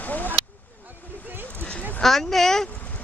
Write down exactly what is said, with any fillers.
Anne.